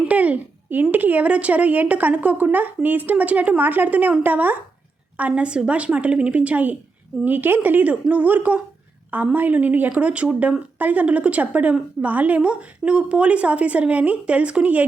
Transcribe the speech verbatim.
Mental, ఇంటికి ఎవరొచ్చారో ఏంటో కనుక్కోకుండా నీ ఇష్టం వచ్చినట్టు మాట్లాడుతూనే ఉంటావా అన్న సుభాష్ మాటలు వినిపించాయి. నీకేం తెలీదు, నువ్వు ఊరుకో. అమ్మాయిలు నిన్ను ఎక్కడో చూడడం, తల్లిదండ్రులకు చెప్పడం, వాళ్ళేమో నువ్వు పోలీస్ ఆఫీసర్వే అని తెలుసుకుని